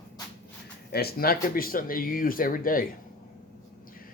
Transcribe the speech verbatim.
It's not going to be something that you use every day.